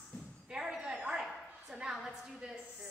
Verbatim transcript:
Very good. All right. So now let's do this.